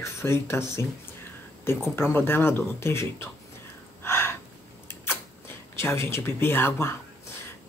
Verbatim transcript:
Feita assim. Tem que comprar modelador, não tem jeito. Tchau, gente. Beber água.